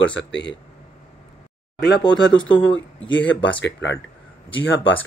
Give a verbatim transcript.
कर सकते हैं। अगला पौधा दोस्तों ये है बास्केट प्लांट। जी हाँ, बास्केट